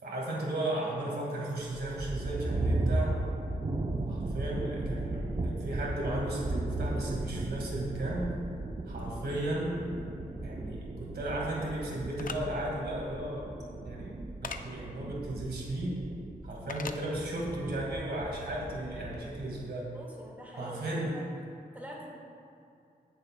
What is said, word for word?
عارف انت اللي هو عمال افكر اخش ازاي اخش ازاي مش عارف ايه بتاع. حرفيا كان كان في حد معاه مسك المفتاح بس مش في نفس المكان. حرفيا يعني كنت انا عارف انت لبس البيت ده العادي ده اللي هو يعني يعني هو ما بتنزلش فيه. حرفيا كنت لابس شورت ومش عارف ايه وعايش حياتي يعني شكلي سودان. ماشي، ده حقيقي. حرفيا طلعت